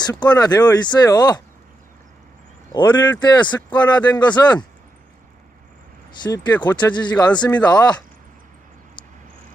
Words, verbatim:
습관화되어 있어요. 어릴 때 습관화된 것은 쉽게 고쳐지지가 않습니다.